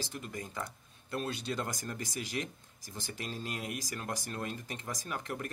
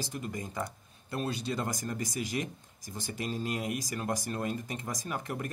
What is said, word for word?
Mas tudo bem, tá? Então hoje é dia da vacina B C G. Se você tem neném aí, se não vacinou ainda, tem que vacinar, porque é obrigatório.